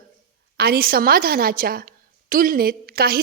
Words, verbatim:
आणि समाधानाच्या तुलनेत काही